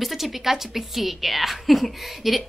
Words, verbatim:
Habis itu cipika cipiki ya. Jadi